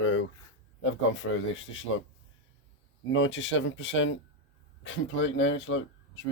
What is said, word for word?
through, they've gone through this. This look ninety-seven percent complete now. It's like